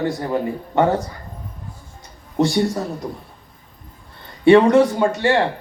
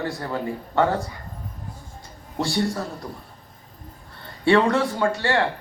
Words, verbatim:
साहेबांनी महाराज उशीर झाला तुम्हाला एवढंच म्हटल्या